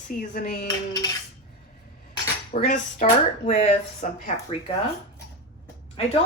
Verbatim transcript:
seasonings. We're gonna start with some paprika. I don't